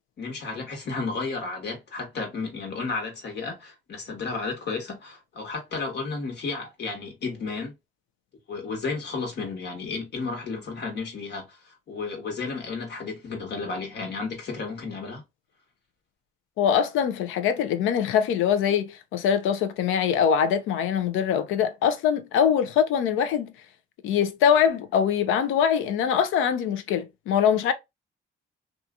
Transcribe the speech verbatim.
نمشي عليها بحيث إن إحنا نغيّر عادات حتى م يعني لو قُلنا عادات سيئة نستبدلها بعادات كويسة، أو حتى لو قُلنا إن في ع يعني إدمان و وإزاي نتخلّص منّه، يعني إيه ال إيه المراحل اللي المفروض إن إحنا بنمشي بيها، و وإزاي لمّا يقابلنا تحديات ممكن نتغلّب عليها، يعني عندِك فكرة ممكن نعملها؟ هو أصلًا في الحاجات الإدمان الخفي اللي هو زي وسائل التواصل الاجتماعي أو عادات معيّنة مُضرة أو كده، أصلًا أول خطوة إن الواحد يستوعب أو يبقى عنده وعي إن أنا أصلًا عندي المشكلة، ما هو لو مش عارف